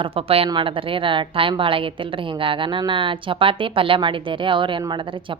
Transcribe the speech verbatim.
ಅವ್ರ ಪಪ್ಪ ಏನು ಮಾಡಿದ್ರಿ ಟೈಮ್ ಭಾಳ ಆಗೈತಿಲ್ಲ ರೀ ಹಿಂಗಾಗಿ ನಾನು ಚಪಾತಿ ಪಲ್ಯ ಮಾಡಿದ್ದೆ ರೀ ಅವ್ರು ಏನು ಮಾಡಿದ್ರಿ ಚಪಾತಿ